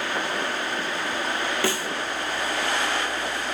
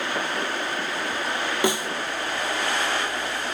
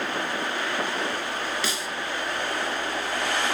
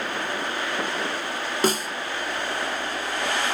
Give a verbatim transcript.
(no speech)